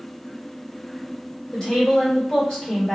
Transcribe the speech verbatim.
The table and the books came